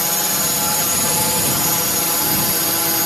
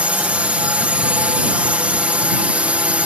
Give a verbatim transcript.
(no speech)